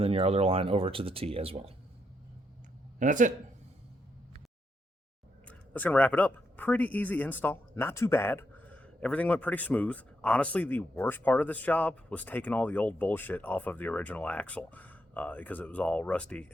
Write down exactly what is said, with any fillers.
then your other line over to the T as well. And that's it. That's going to wrap it up. Pretty easy install, not too bad. Everything went pretty smooth. Honestly, the worst part of this job was taking all the old bullshit off of the original axle uh, because it was all rusty